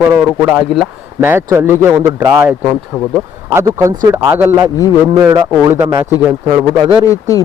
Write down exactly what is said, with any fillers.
Super ಅವರು ಕೂಡ ಆಗಿಲ್ಲ. ಮ್ಯಾಚ್ ಅಲ್ಲಿಗೆ ಒಂದು ಡ್ರಾ ಆಯಿತು ಅಂತ ಹೇಳ್ಬೋದು. ಅದು ಕನ್ಸಿಡರ್ ಆಗಲ್ಲ ಈ ಇನ್ನೆರಡು ಉಳಿದ ಮ್ಯಾಚಿಗೆ ಅಂತ ಹೇಳ್ಬೋದು. ಅದೇ ರೀತಿ